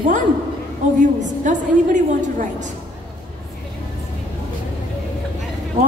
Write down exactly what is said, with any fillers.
One of you, does anybody want to write?